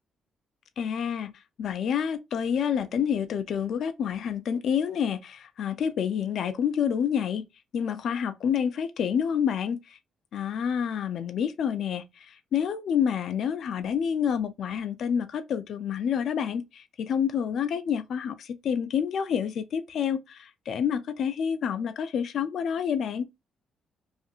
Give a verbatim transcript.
À, vậy á, tuy á, là tín hiệu từ trường của các ngoại hành tinh yếu nè, à, thiết bị hiện đại cũng chưa đủ nhạy, nhưng mà khoa học cũng đang phát triển đúng không bạn? À, mình biết rồi nè. Nếu nhưng mà nếu họ đã nghi ngờ một ngoại hành tinh mà có từ trường mạnh rồi đó bạn, thì thông thường á, các nhà khoa học sẽ tìm kiếm dấu hiệu gì tiếp theo để mà có thể hy vọng là có sự sống ở đó vậy bạn?